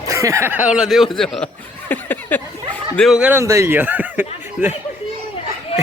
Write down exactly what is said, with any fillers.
ઓલો દેવું છો દેવું ગરમ થઈ ગયો